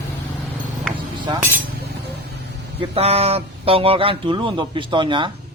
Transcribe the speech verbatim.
Masih bisa. Kita tongolkan dulu untuk pistonnya.